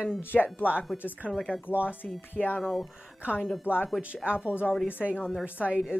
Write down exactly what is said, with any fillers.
and jet black, which is kind of like a glossy piano kind of black, which Apple is already saying on their site is